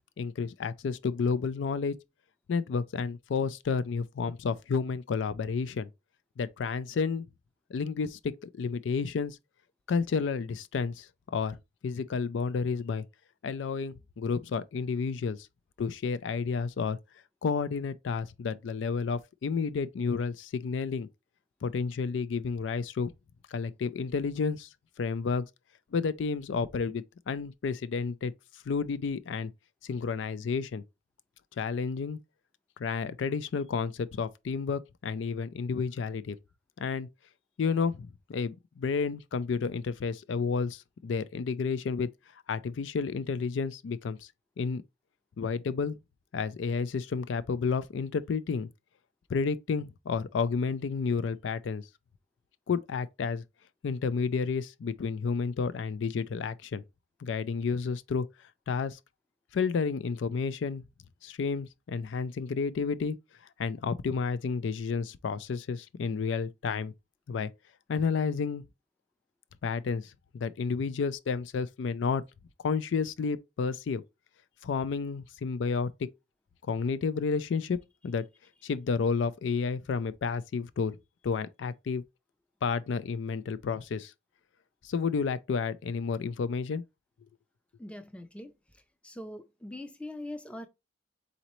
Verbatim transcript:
increase access to global knowledge networks, and foster new forms of human collaboration that transcend linguistic limitations, cultural distance, or physical boundaries by allowing groups or individuals to share ideas or coordinate tasks at the level of immediate neural signaling, potentially giving rise to collective intelligence frameworks where the teams operate with unprecedented fluidity and synchronization, challenging tra- traditional concepts of teamwork and even individuality. And you know, a brain computer interface evolves, their integration with artificial intelligence becomes inevitable as A I system capable of interpreting, predicting, or augmenting neural patterns could act as intermediaries between human thought and digital action, guiding users through tasks, filtering information streams, enhancing creativity, and optimizing decisions processes in real time by analyzing patterns that individuals themselves may not consciously perceive, forming symbiotic cognitive relationship that shift the role of A I from a passive tool to an active partner in mental process. So would you like to add any more information? Definitely. So B C I S or